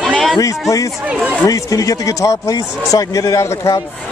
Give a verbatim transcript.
Reese, please. Reese, can you get the guitar, please, so I can get it out of the crowd?